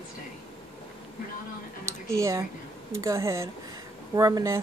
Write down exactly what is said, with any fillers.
Stay. We're not on another case yeah, right now. Go ahead. Reminisce.